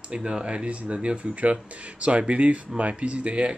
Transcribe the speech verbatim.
in the, at least in the near future. So I believe my P C eight X